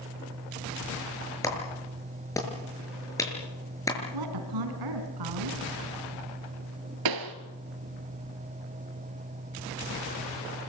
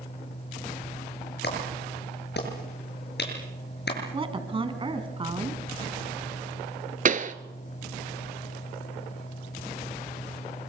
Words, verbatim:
What upon earth, Polly?